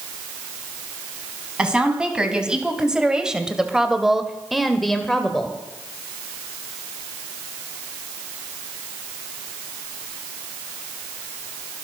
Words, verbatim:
A sound thinker gives equal consideration to the probable and the improbable.